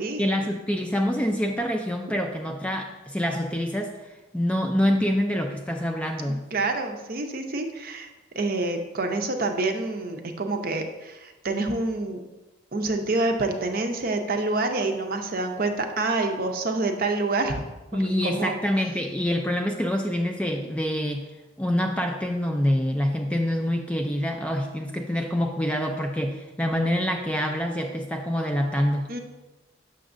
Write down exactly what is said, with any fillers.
que Sí, las utilizamos en cierta región, pero que en otra, si las utilizas, no, no entienden de lo que estás hablando. claro, sí, sí, sí. Eh, con eso también es como que tenés un, un sentido de pertenencia de tal lugar y ahí nomás se dan cuenta, ay, vos sos de tal lugar. Y Como, exactamente, y el problema es que luego si vienes de, de una parte en donde la gente no es muy querida, ay, tienes que tener como cuidado porque la manera en la que hablas ya te está como delatando.